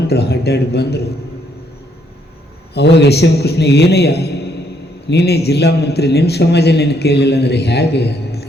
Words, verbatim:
ಅಡ್ಡಾಡಿ ಬಂದರು. ಅವಾಗ ಎಸ್ ಎಂ ಕೃಷ್ಣ ಏನಯ್ಯ ನೀನೇ ಜಿಲ್ಲಾ ಮಂತ್ರಿ, ನಿನ್ನ ಸಮಾಜ ನೀನು ಕೇಳಲಿಲ್ಲ ಅಂದರೆ ಹೇಗೆ ಅಂತ.